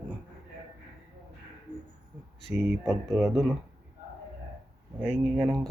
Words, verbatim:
Si Pagtura doon, no? Nakahingi nga ng